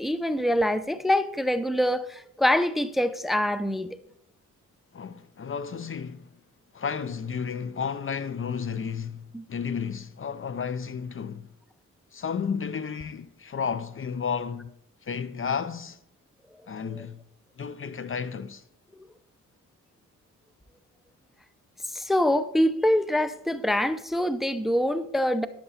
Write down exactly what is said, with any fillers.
even realize it, like regular quality checks are needed. And also see crimes during online groceries deliveries are are rising too. Some delivery frauds involve fake apps and duplicate items. So people trust the brand, so they don't uh,